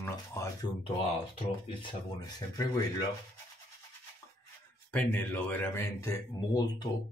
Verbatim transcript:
non ho aggiunto altro, il sapone è sempre quello, pennello veramente molto